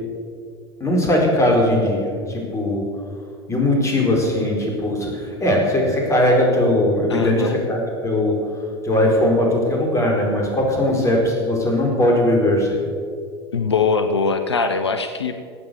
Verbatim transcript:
não sai de casa hoje em dia, tipo, e o motivo assim, tipo, é, você, você carrega teu, evidente, você carrega teu, teu iPhone para todo que é lugar, né? Mas quais são os apps que você não pode viver sem? Boa, boa. Cara, eu acho que